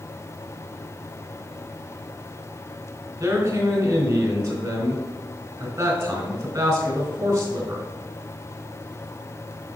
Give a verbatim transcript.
There came an Indian to them at that time with a basket of horse liver.